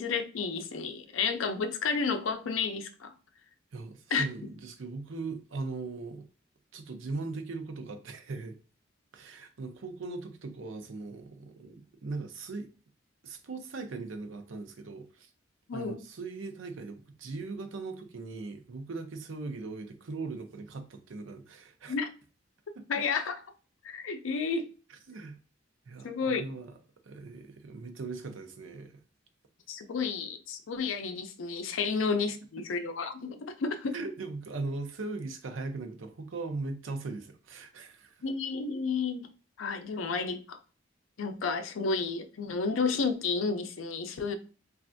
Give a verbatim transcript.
それいいですね。なんかぶつかるの怖くないですか？いや、そうですけど、僕、あの、ちょっと自慢できることがあってあの、高校の時とかは、その、なんか水、スポーツ大会みたいなのがあったんですけど、あの、はい。水泳大会で僕、自由形の時に、僕だけ背泳ぎで泳いで、クロールの子に勝ったっていうのが、早っ。えー、いや、あすごい。れは、えーめっちゃ嬉しかったですね。すごい、すごいあれですね。才能ですね、それは。でも、あの、背泳ぎしか速くなくて、他はめっちゃ遅いですよ。えー、あ、でもあれか。なんか、すごい、あの運動神経いいんですね。そういう